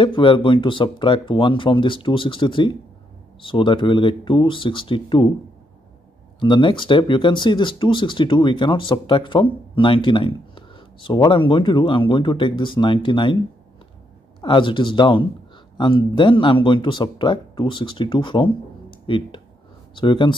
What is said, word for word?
we are going to subtract one from this two hundred sixty-three, so that we will get two hundred sixty-two. In the next step, you can see this two hundred sixty-two we cannot subtract from ninety-nine. So what I'm going to do, I'm going to take this ninety-nine as it is down, and then I'm going to subtract two hundred sixty-two from it. So you can